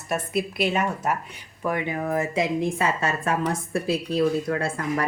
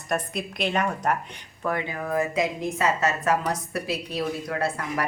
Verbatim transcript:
skip केला होता, पण त्यांनी सातारचा मस्तपैकी एवढी थोडा सांबार